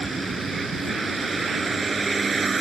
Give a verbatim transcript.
(no speech)